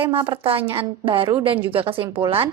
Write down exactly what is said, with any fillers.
tema pertanyaan baru dan juga kesimpulan.